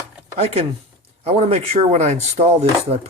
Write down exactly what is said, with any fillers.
I can, I want to make sure when I install this that I